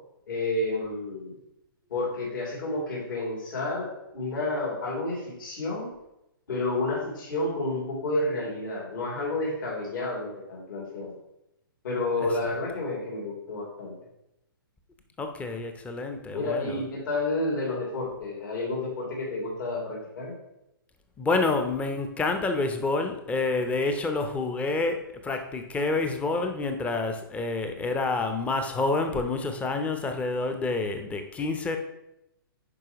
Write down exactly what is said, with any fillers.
em, porque te hace como que pensar una, algo de ficción, pero una ficción con un poco de realidad. No es algo descabellado lo que están planteando, pero la verdad que Exacto. me, que me gustó bastante. Ok, excelente. Mira, ¿y Bueno. qué tal de los deportes? ¿Hay algún deporte que te gusta practicar? Bueno, me encanta el béisbol. Eh, de hecho, lo jugué, practiqué béisbol mientras eh, era más joven por muchos años, alrededor de, de quince